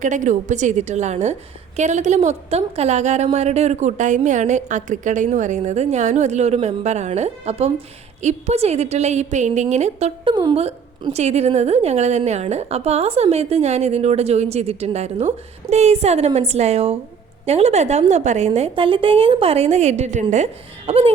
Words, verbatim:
ഇവിടെ ഗ്രൂപ്പ് ചെയ്തിട്ടുള്ളതാണ്. കേരളത്തിലെ മൊത്തം കലാകാരന്മാരുടെ ഒരു കൂട്ടായ്മയാണ് അക്രിക്കട എന്ന് പറയുന്നത്. ഞാനും അതിലൊരു മെമ്പറാണ്. അപ്പം ഇപ്പോൾ ചെയ്തിട്ടുള്ള ഈ പെയിൻറ്റിങ്ങിന് തൊട്ട് മുമ്പ് ചെയ്തിരുന്നത് ഞങ്ങൾ തന്നെയാണ്. അപ്പോൾ ആ സമയത്ത് ഞാൻ ഇതിൻ്റെ കൂടെ ജോയിൻ ചെയ്തിട്ടുണ്ടായിരുന്നു. ദേ ഈ സാധനം മനസ്സിലായോ? ഞങ്ങൾ ബദാം എന്നാണ് പറയുന്നത്. തല്ലിത്തേങ്ങ എന്ന് പറയുന്നത് കേട്ടിട്ടുണ്ട്. അപ്പോൾ